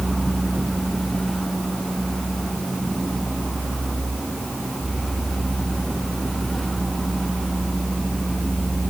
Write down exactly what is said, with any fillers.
(no speech)